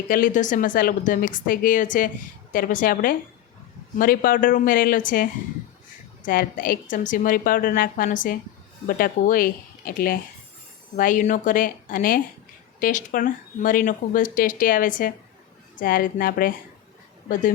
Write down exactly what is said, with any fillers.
કરી લીધો છે, મસાલો બધો મિક્સ થઈ ગયો છે. ત્યાર પછી આપણે મરી પાવડર ઉમેરેલો છે. ચાર એક ચમચી મરી પાવડર નાખવાનું છે. બટાકું હોય એટલે વાયુ ન કરે અને ટેસ્ટ પણ મરીનો ખૂબ જ ટેસ્ટી આવે છે. આ રીતના આપણે બધું